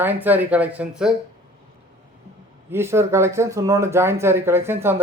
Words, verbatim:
Joint sari collections, Eshwar collections, இன்னொன்று joint sari collections. அந்த